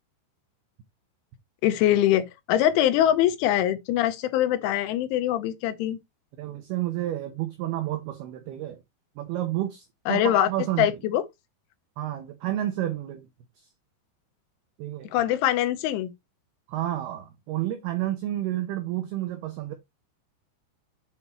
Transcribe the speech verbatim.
इसीलिए। अच्छा, तेरी हॉबीज क्या है? तूने आज तक कभी बताया ही नहीं, तेरी हॉबीज क्या थी? अरे वैसे मुझे बुक्स पढ़ना बहुत पसंद है, ठीक है। मतलब बुक्स तो अरे वाह, पढ़ना किस पसंद टाइप है। की बुक? हाँ, फाइनेंस से रिलेटेड बुक्स, ठीक है। कौन सी, फाइनेंसिंग? हाँ, ओनली फाइनेंसिंग रिलेटेड बुक्स ही मुझे पसंद है।